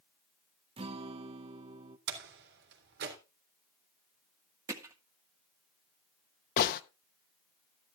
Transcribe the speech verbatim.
(no speech)